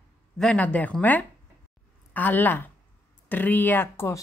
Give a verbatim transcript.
Δεν αντέχουμε. Αλλά τριακόσια.